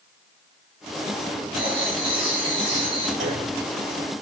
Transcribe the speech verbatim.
(no speech)